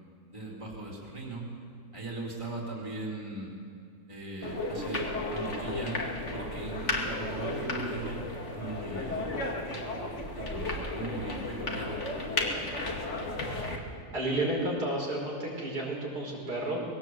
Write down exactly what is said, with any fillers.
bajo de su reino. A ella le gustaba también eh, hacer mantequilla, porque a Lilia le encantaba hacer mantequilla junto con su perro.